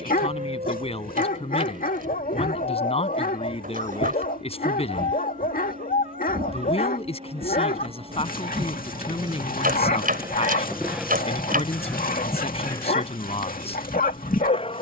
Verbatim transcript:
autonomy of the will is permitted. One that does not agree therewith is forbidden. The will is conceived as a faculty of determining oneself to action in accordance with the conception of certain laws.